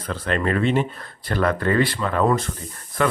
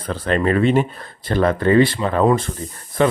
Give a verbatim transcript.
સરસાઈ મેળવીને છેલ્લા ત્રેવીસમાં રાઉન્ડ સુધી